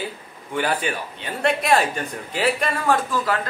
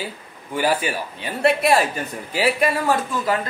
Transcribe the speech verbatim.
ಗುಲಾಸಿ ಅದಾವ ಎಂದಕ್ಕೆ ಐಟಮ್ಸ್ಗಳು ಕೇಕನ್ನು ಮಾಡ್ಕೊಂಡು